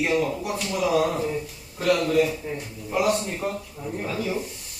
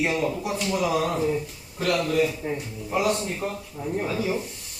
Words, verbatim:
이게 똑같은 거잖아. 네. 그래 안 그래? 네. 빨랐습니까? 아니요. 아니요.